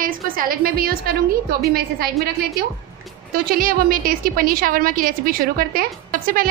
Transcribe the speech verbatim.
मैं इसको सैलेड में भी यूज़ करूँगी, तो अभी मैं इसे साइड में रख लेती हूँ। तो चलिए अब हम ये टेस्टी पनीर शावरमा की रेसिपी शुरू करते हैं। सबसे पहले